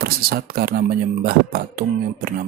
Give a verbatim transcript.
tersesat karena menyembah patung yang bernama